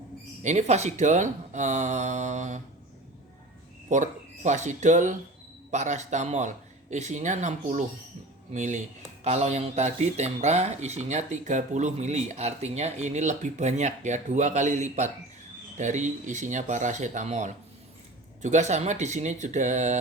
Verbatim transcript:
Ini fasidol, uh, fasidol paracetamol, isinya enam puluh mili. Kalau yang tadi Temra isinya tiga puluh mili, artinya ini lebih banyak ya, dua kali lipat dari isinya paracetamol. Juga sama di sini sudah